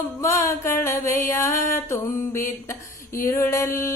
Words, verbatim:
ಒಬ್ಬ ಕಳವೆಯ ತುಂಬಿದ್ದ ಇರುಳೆಲ್ಲ